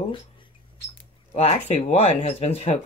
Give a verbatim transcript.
Well, actually one has been so